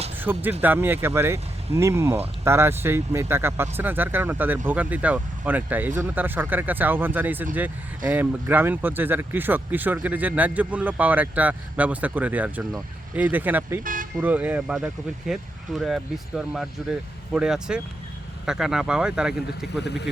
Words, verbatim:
সবজির দামই একেবারে নিম্ন, তারা সেই টাকা পাচ্ছে না, যার কারণে তাদের ভোগান্তিটাও অনেকটা। এই জন্য তারা সরকারের কাছে আহ্বান জানিয়েছেন যে গ্রামীণ পর্যায়ে যারা কৃষক কৃষকের যে ন্যায্য মূল্য পাওয়ার একটা ব্যবস্থা করে দেওয়ার জন্য। এই দেখেন আপনি পুরো বাঁধাকপির ক্ষেত পুরো বিস্তর মাঠ জুড়ে পড়ে আছে, টাকা না পাওয়ায় তারা কিন্তু ঠিকমতো বিক্রি